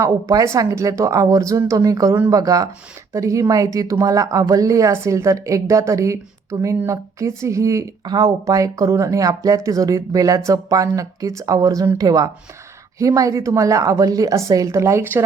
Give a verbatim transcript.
उपाय सांगितले तो आवर्जून तुम्ही करून बघा. तर ही माहिती तुम्हाला आवडली असेल तर एकदा तरी तुम्ही नक्कीच ही हा उपाय करून आणि आपल्या तिजोरीत बेलाचं पान नक्कीच आवर्जून ठेवा. ही माहिती तुम्हाला आवडली असेल तर लाईक शेअर